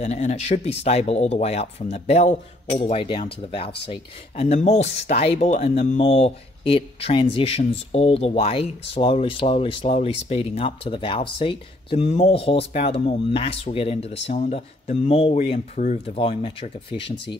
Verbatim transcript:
And, and it should be stable all the way up from the bell, all the way down to the valve seat. And the more stable and the more it transitions all the way, slowly, slowly, slowly speeding up to the valve seat, the more horsepower, the more mass we'll get into the cylinder, the more we improve the volumetric efficiency